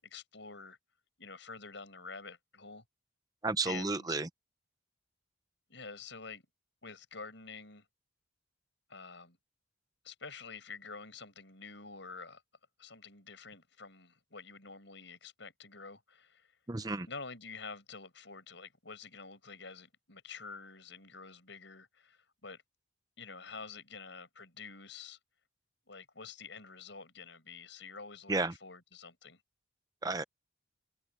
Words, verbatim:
explore, you know, further down the rabbit hole. And Absolutely. yeah, so like with gardening, um, especially if you're growing something new or uh, something different from what you would normally expect to grow, Mhm. not only do you have to look forward to like what's it going to look like as it matures and grows bigger, but you know, how's it going to produce? Like, what's the end result going to be? So you're always looking Yeah, forward to something. I